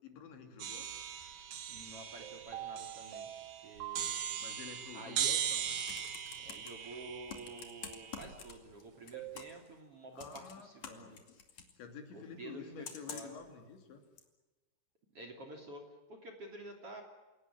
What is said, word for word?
E Bruno Henrique jogou? Não apareceu quase nada também. Porque... Mas ele entrou. Aí ele jogou quase todo. Jogou o primeiro tempo e uma boa ah, parte do segundo. Quer dizer que o Felipe Luiz meteu ele logo no início? Ele começou. Porque o Pedro ainda tá